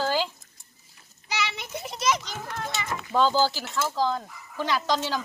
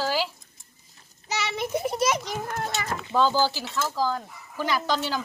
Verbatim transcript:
เลยแต่ไม่ได้กินข้าวบอบอกินข้าวก่อนคุณอาจตอนอยู่น้ำ